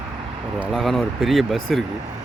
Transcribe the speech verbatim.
ஒரு அழகான ஒரு பெரிய பஸ் இருக்குது.